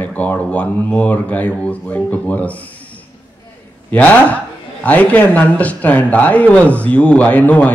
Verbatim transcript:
My God, one more guy who is going to bore us. Yeah? I can understand. I was you. I know.